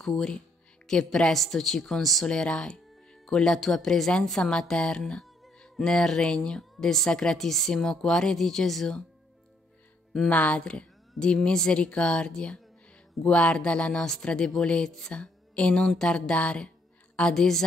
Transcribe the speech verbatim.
sicuri che presto ci consolerai con la tua presenza materna nel regno del Sacratissimo Cuore di Gesù. Madre di misericordia, guarda la nostra debolezza e non tardare ad esaudire